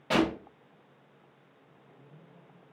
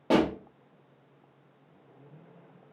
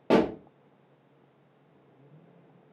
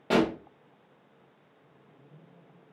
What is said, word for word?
(no speech)